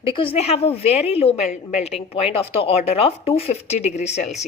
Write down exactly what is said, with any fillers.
because they have a very low mel melting point of the order of two hundred fifty degrees Celsius.